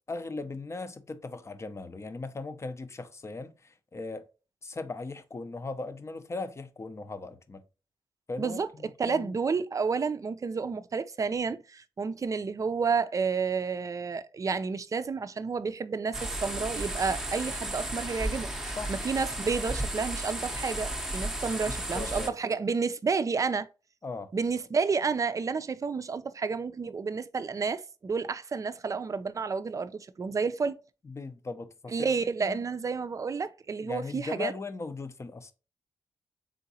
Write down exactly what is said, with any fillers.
أغلب الناس بتتفق على جماله. يعني مثلا ممكن أجيب شخصين، آه، سبعة يحكوا إنه هذا أجمل وثلاث يحكوا إنه هذا أجمل، فإنه بالظبط، ممكن التلات يكون. دول اولا ممكن ذوقهم مختلف، ثانيا ممكن اللي هو آه، يعني مش لازم عشان هو بيحب الناس السمراء يبقى اي حد اسمر هيعجبه. ما صح. في ناس بيضة شكلها مش الطف حاجه، في ناس سمراء شكلها مش الطف حاجه. بالنسبه لي انا آه بالنسبه لي انا اللي انا شايفاهم مش الطف حاجه ممكن يبقوا بالنسبه للناس دول احسن ناس خلقهم ربنا على وجه الارض وشكلهم زي الفل. بالضبط. ففي ليه؟ لان انا زي ما بقول لك اللي هو يعني في الجمال حاجات. وين موجود في الأصل؟